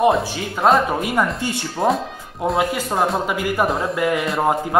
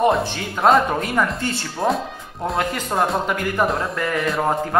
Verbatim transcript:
oggi, tra l'altro in anticipo, ho chiesto la portabilità, dovrebbero attivare